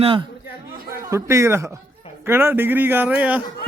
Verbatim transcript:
ਨਾ ਛੁੱਟੀ ਕਿਹੜਾ ਡਿਗਰੀ ਕਰ ਰਹੇ ਆ।